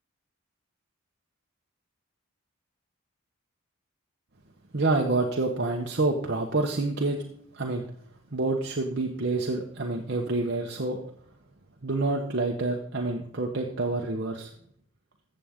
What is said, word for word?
Yeah, I got your point. So proper sinkage, I mean, boards should be placed, I mean, everywhere. So do not litter, I mean, protect our rivers.